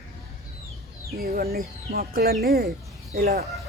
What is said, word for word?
ఇవన్నీ మొక్కలన్నీ ఇలా